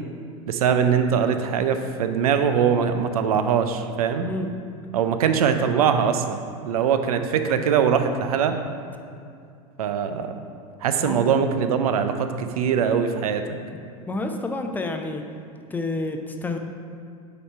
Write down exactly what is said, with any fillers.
بسبب ان انت قريت حاجة في دماغه هو ما ما طلعهاش، فاهم؟ مم. او ما كانش هيطلعها اصلا، اللي هو كانت فكرة كده وراحت لحالها. ف حاسس الموضوع ممكن يدمر علاقات كتيرة قوي في حياتك. ما هو يا اسطى بقى انت يعني ت- تستخدم